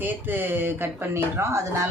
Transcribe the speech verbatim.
சேர்த்து கட் பண்ணிடுறோம். அதனால